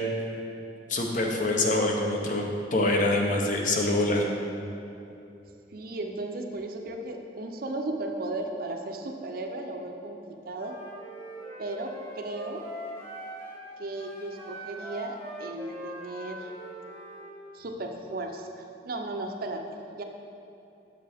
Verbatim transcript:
super fuerza o algún otro poder además de solo volar. Sí, entonces por eso creo que un solo superpoder para ser superhéroe lo veo complicado, pero creo que yo escogería el de tener super fuerza. No, no, no, espérate. Ya.